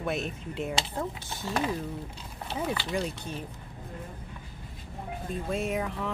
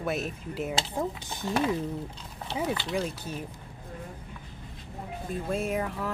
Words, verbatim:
Away if you dare. So cute. That is really cute. Beware, huh?